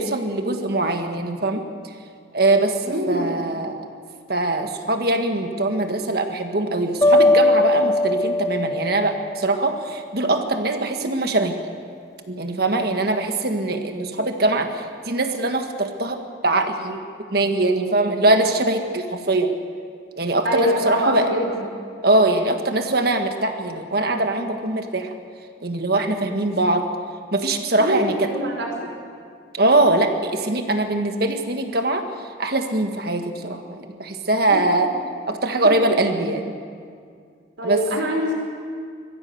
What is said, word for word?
يوصل لجزء معين يعني فاهم. آه بس ف فصحابي يعني بتوع المدرسه لا بحبهم قوي، بس صحاب الجامعه بقى مختلفين تماما. يعني انا بقى بصراحه دول اكتر ناس بحس ان هم شبهي يعني فاهمه. يعني انا بحس ان ان صحاب الجامعه دي الناس اللي انا اخترتها بعقلي بدماغي يعني فاهم، اللي هو ناس شبهك حرفيا. يعني اكتر ناس ايوه بصراحه بصراحه بقى كده. اه يعني اكتر ناس وانا مرتاح يعني وانا قاعده معاهم بكون مرتاحه. يعني اللي هو احنا فاهمين بعض، مفيش بصراحه كمان يعني كانت. بتحكي مع نفسك. اه لا سنين، انا بالنسبه لي سنين الجامعه احلى سنين في حياتي بصراحه. يعني بحسها اكتر حاجه قريبه لقلبي يعني. طيب بس انا عندي